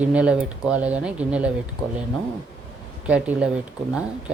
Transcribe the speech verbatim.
గిన్నెలో పెట్టుకోవాలి కానీ గిన్నెలో పెట్టుకోలేను, క్యాటీలో పెట్టుకున్నా.